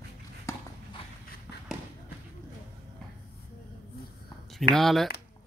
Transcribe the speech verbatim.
Finale.